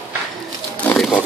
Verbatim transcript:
để có